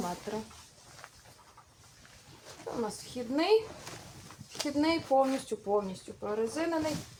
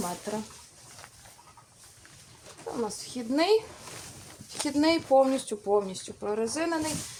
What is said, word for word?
метри. Це у нас вхідний. Вхідний повністю-повністю прорезинений.